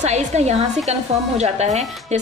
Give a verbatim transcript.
Size का यहाँ से कंफर्म हो जाता है।